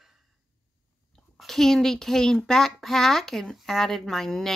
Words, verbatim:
candy cane backpack and added my name.